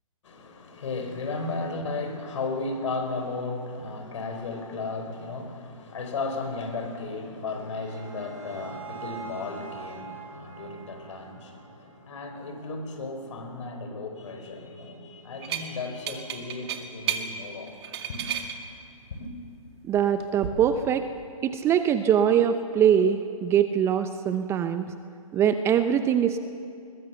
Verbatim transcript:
Hey, remember like how we talked about uh, casual clubs? You know, I saw some younger kid organizing that uh, pickleball game uh, during that lunch, and it looked so fun and low pressure. You know, I think that's a spirit we need more of. That uh, perfect, it's like a joy of play get lost sometimes when everything is